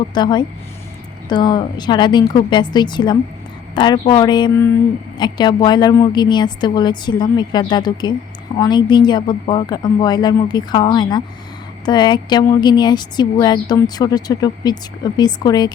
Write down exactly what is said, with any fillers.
করতে হয়, তো সারাদিন খুব ব্যস্তই ছিলাম। তারপরে একটা ব্রয়লার মুরগি নিয়ে আসতে বলেছিলাম ইকরার দাদুকে, অনেক দিন যাবৎ ব্রয়লার মুরগি খাওয়া হয় না, তো একটা মুরগি নিয়ে আসছি। বউ একদম ছোট ছোট পিস পিস করে